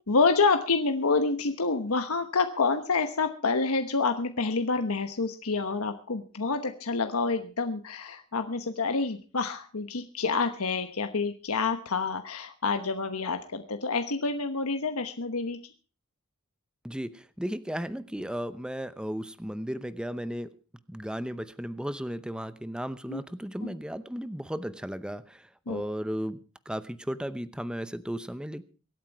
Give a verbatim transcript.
वो जो आपकी मेमोरी थी, तो वहाँ का कौन-सा ऐसा पल है जो आपने पहली बार महसूस किया और आपको बहुत अच्छा लगा और एकदम आपने सोचा अरे वाह! ये क्या है? या फिर क्या था? आज जब हम याद करते हैं, तो ऐसी कोई मेमोरीज़ है वैष्णो देवी की? जी, देखिए क्या है ना कि अ, मैं अ, उस मंदिर में गया, मैंने गाने बचपन में बहुत सुने थे, वहाँ के नाम सुना हुँ, था, तो जब हुँ, मैं गया तो मुझे बहुत अच्छा लगा हुँ, और काफ़ी छोटा भी था मैं वैसे तो उस समय, लेक